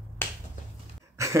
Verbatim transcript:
(no speech)